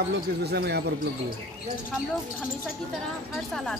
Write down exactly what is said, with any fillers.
आप लोग किस विषय में यहाँ पर उपलब्ध हुए? हम लोग हमेशा की तरह हर साल आते